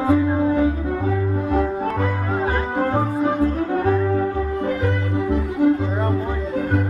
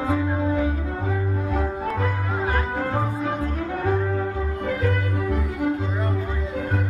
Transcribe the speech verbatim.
(no speech)